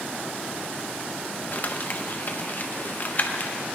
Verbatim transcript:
(no speech)